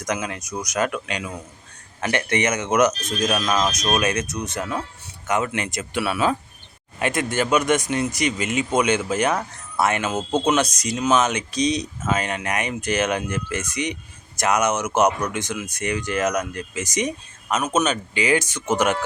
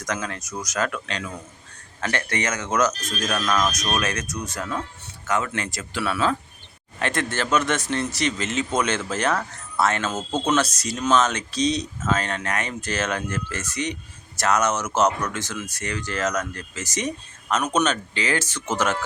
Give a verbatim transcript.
ఖచ్చితంగా నేను sure shot నేను అంటే రియల్గా కూడా సుధీర్ అన్న షోలో అయితే చూశాను కాబట్టి నేను చెప్తున్నాను. అయితే జబర్దస్త్ నుంచి వెళ్ళిపోలేదు భయ్య, ఆయన ఒప్పుకున్న సినిమాలకి ఆయన న్యాయం చేయాలని చెప్పేసి చాలా వరకు ఆ ప్రొడ్యూసర్ని సేవ్ చేయాలని చెప్పేసి అనుకున్న డేట్స్ కుదరక